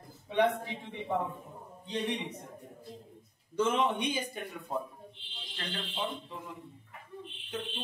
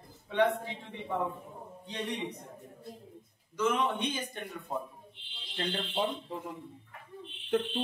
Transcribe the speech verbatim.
Plus e to the power, ये भी लिख सकते हैं, दोनों ही स्टैंडर्ड फॉर्म, स्टैंडर्ड फॉर्म दोनों ही। तो